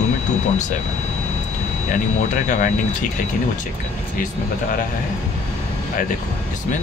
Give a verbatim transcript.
में two point seven, यानी motor का वाइंडिंग ठीक है कि नहीं वो चेक करने के लिए इसमें बता रहा है। आए देखो इसमें